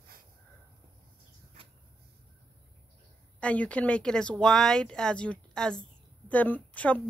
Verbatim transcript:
And you can make it as wide as you as the trouble